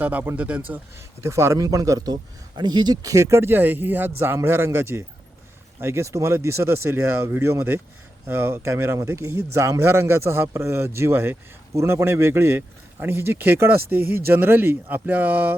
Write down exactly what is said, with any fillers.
शकतात आपण तर त्यांचं इथे फार्मिंग पण करतो. आणि ही जी खेकड जी आहे ही ह्या जांभळ्या रंगाची आहे. आय गेस तुम्हाला दिसत असेल ह्या व्हिडिओमध्ये कॅमेरामध्ये की ही जांभळ्या रंगाचा हा प्र जीव आहे, पूर्णपणे वेगळी आहे. आणि ही जी खेकड असते ही जनरली आपल्या